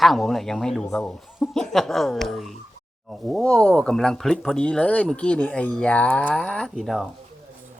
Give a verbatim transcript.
ข้างผมเลยยังไม่ให้ดูครับผมโอ้กำลังพลิกพอดีเลยเมื่อกี้นี่ไอ้ยาพี่น้อง